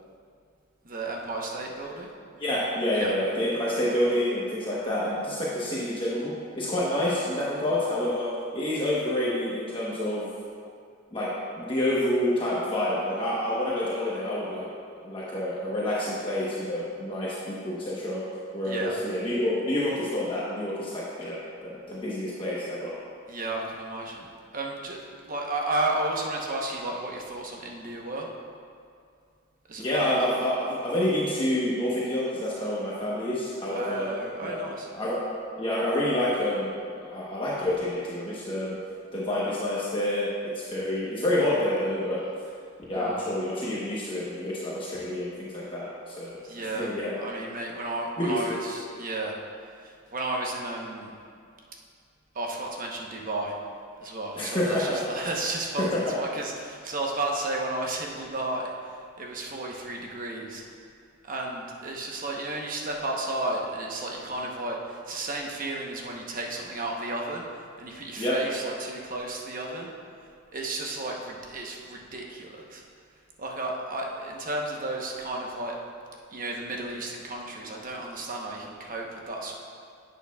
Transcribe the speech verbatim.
The Empire State Building? Yeah, yeah, yeah, the Empire State Building and things like that. And just like the city in general, it's quite nice in that regard. However, it is overrated in terms of like the overall type of vibe. Like, I, I want to go to holiday. I want like like a, a relaxing place, you know, nice people, et cetera. Whereas yeah. you know, New York, New York is not that. New York is like you know the, the busiest place ever. Yeah, I can imagine. Um, just, like I, I also wanted to ask you like what your thoughts on India were. Yeah, I've, I've, I've only been to North India because that's kind of where my family is. However, uh, very nice. I, yeah, I really like um, I, I like Tokyo to be honest. Um, the vibe is nice there. It's very, it's very hot there though, but yeah, I'm sure I'm sure you're used to it. You go to like Australia and things like that. So yeah, so, yeah. I mean, mate, when I when I was yeah, when I was in um, oh, I forgot to mention Dubai as well. So that's just that's just fun to talk because because I was about to say when I was in Dubai. It was forty-three degrees, and it's just like, you know, when you step outside, and it's like you kind of like, it's the same feeling as when you take something out of the oven, and you put your yep. face like too close to the oven. It's just like, it's ridiculous. Like, I, I, in terms of those kind of like, you know, the Middle Eastern countries, I don't understand how you can cope with that